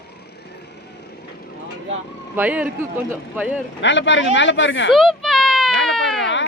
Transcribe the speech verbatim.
பயம் இருக்கு கொஞ்சம் பயம் இருக்கு. மேல பாருங்க மேல பாருங்க. சூப்பர். மேல பாருங்க.